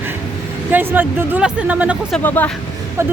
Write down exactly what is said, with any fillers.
Guys, magdudulas na naman ako sa baba.